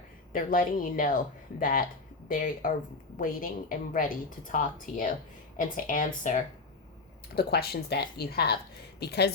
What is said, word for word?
They're letting you know that they are waiting and ready to talk to you and to answer the questions that you have. Because